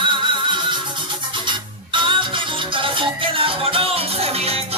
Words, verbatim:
A preguntar a su que la conoce bien.